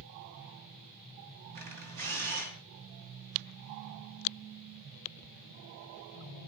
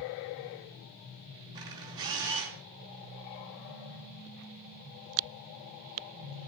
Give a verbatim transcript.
(no speech)